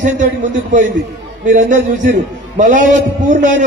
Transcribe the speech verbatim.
తోటి ముందుకు పోయింది. మీరందరూ చూసిరు. మలావత్ పూర్ణ